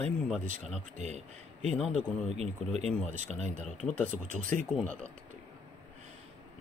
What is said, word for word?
エム までしかなくて、え、なんでこのユニクロ エム までしかないんだろうと思ったら、そこ女性コーナーだったという。